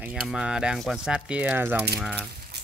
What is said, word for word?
Anh em đang quan sát cái dòng